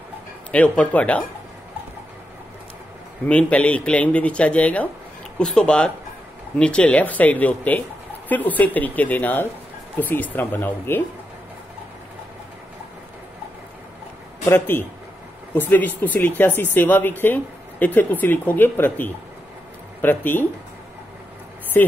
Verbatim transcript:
ਇਹ ਉੱਪਰ ਤੁਹਾਡਾ ਮੇਨ ਪਹਿਲੇ ਇੱਕ ਲਾਈਨ ਦੇ ਵਿੱਚ ਆ ਜਾਏਗਾ। ਉਸ ਤੋਂ ਬਾਅਦ ਨੀਚੇ ਲੈਫਟ ਸਾਈਡ ਦੇ ਉੱਤੇ ਫਿਰ ਉਸੇ ਤਰੀਕੇ ਦੇ ਨਾਲ ਤੁਸੀਂ ਇਸ ਤਰ੍ਹਾਂ ਬਣਾਓਗੇ ਪ੍ਰਤੀ। ਉਸ ਦੇ ਵਿੱਚ ਤੁਸੀਂ ਲਿਖਿਆ ਸੀ ਸੇਵਾ ਵਿਖੇ, ਇੱਥੇ ਤੁਸੀਂ ਲਿਖੋਗੇ ਪ੍ਰਤੀ ਪ੍ਰਤੀ